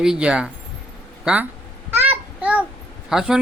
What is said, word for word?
આવી ગયા કા સાચું